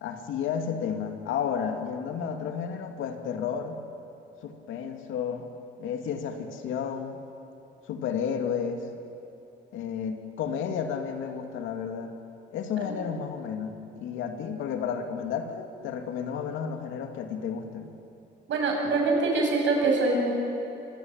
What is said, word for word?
Así es ese tema. Ahora, yéndome a otro género, pues terror, suspenso, eh, ciencia ficción, superhéroes, eh, comedia también me gusta, la verdad. Esos géneros más o menos. ¿Y a ti? Porque para recomendarte, te recomiendo más o menos los géneros que a ti te gustan. Bueno, realmente yo siento que soy